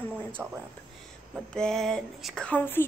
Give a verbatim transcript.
Himalayan salt lamp. My bed, nice comfy